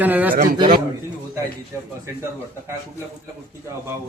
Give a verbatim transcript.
व्यवस्थित होत आहे जिथे सेंटरवर तर काय कुठल्या कुठल्या गोष्टीचा अभाव